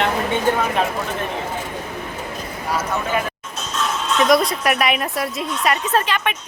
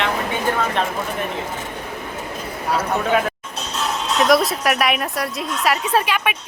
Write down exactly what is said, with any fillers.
हे बघू शकता डायनासोर जे ही सारखे सारखे आपण